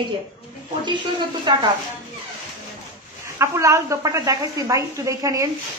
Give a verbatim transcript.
পঁচিশশো সত্তর টাকা। আপু লাল দোপাট্টা দেখাইছি ভাই, একটু দেখে নিন।